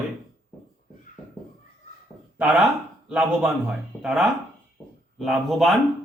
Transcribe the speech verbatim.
তারা লাভবান হয়, তারা লাভবান